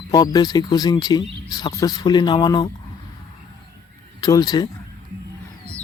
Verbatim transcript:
Pop base একুশ ইঞ্চি successfully নামানো চলছে।